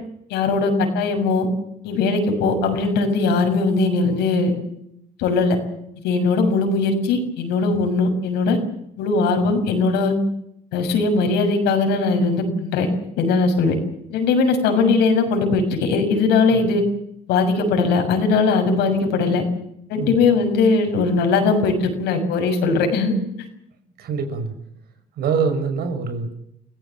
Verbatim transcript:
யாரோட கட்டாயமோ, "நீ வேலைக்கு போ" அப்படின்றது யாருமே வந்து என்னைய வந்து சொல்லல. இது என்னோட முழு முயற்சி, என்னோட ஒண்ணு என்னோட முழு ஆர்வம், என்னோட அ சுயமரியாதைக்காக தான் நான் இத வந்து பண்றேன். அப்படின்னு தான் நான் சொல்வேன். ரெண்டுமே நான் சமநிலையில தான் கொண்டு போயிட்டுருக்கேன். எ இதனால இது பாதிக்கப்படல, அதனால அது பாதிக்கப்படல. ரெண்டுமே வந்து ஒரு நல்லா தான் போயிட்டுருக்குன்னு நான் இப்போ வரையும் சொல்றேன். கண்டிப்பாங்க. அதாவது வந்துன்னா ஒரு